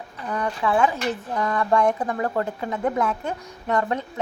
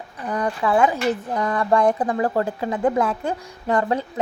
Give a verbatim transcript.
colour അബായൊക്കെ നമ്മൾ കൊടുക്കുന്നത് black normal